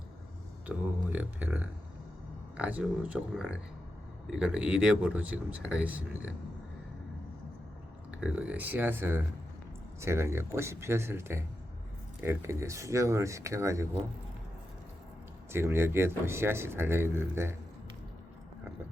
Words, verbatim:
또 옆에는 아주 조그마하게, 이거는 이랩으로 지금 자라 있습니다. 그리고 이제 씨앗을 제가 이제 꽃이 피었을 때 이렇게 이제 수정을 시켜가지고 지금 여기에 또 씨앗이 달려 있는데 한번